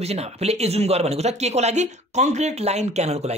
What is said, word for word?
बुझिन आफूले एजुम गर भनेको छ के को लागि कंक्रीट लाइन क्यानलको लागि